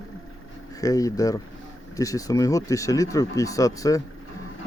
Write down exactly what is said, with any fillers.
Хейдер. дві тисячі сьомий год, тисяча літрів, п'ятдесят це.